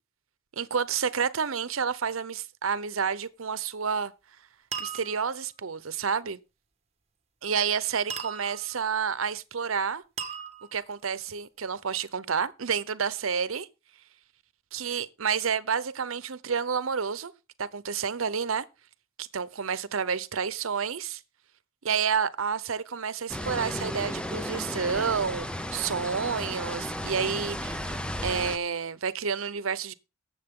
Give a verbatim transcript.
enquanto secretamente ela faz amis- a amizade com a sua misteriosa esposa, sabe? E aí a série começa a explorar o que acontece, que eu não posso te contar, dentro da série, que, mas é basicamente um triângulo amoroso que tá acontecendo ali, né? Que então começa através de traições. E aí a, a série começa a explorar essa ideia de projeção, sonhos, e aí é, vai criando um universo de